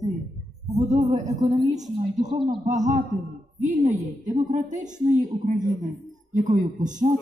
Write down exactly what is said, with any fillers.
побудови економічної, духовно багатої, вільної, демократичної України, якою пишати